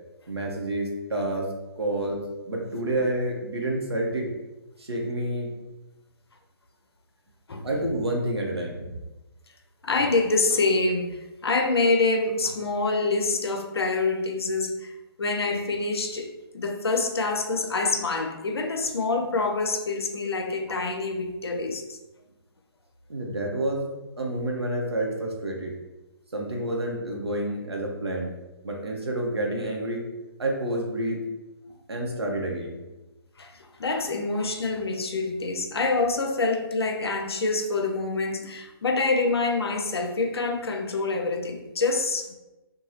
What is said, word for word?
messages, tasks, calls. But today I didn't felt it shake me. I took one thing at a time. I did the same. I made a small list of priorities. When I finished the first task, I smiled. Even the small progress feels me like a tiny victory. And that was a moment when I felt frustrated. Something wasn't going as a planned. But instead of getting angry, I paused, breathed, and started again. That's emotional maturities. I also felt like anxious for the moments, but I remind myself you can't control everything. Just